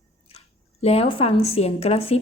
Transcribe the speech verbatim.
แล้วฟังเสียงกระซิบ